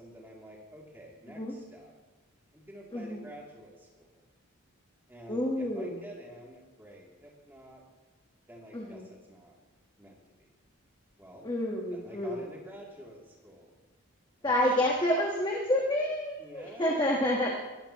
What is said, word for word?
then I'm like, okay, next Mhm. step, I'm gonna apply to Mhm. graduate school. And if I Ooh. get in, great. If not, then I guess Mhm. it's not meant to be. Well, then Mm, I got mm. into graduate school. So I guess it was meant to be? Yeah.